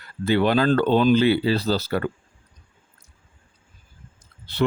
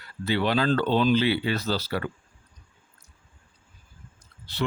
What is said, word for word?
The one and only is the Skaru.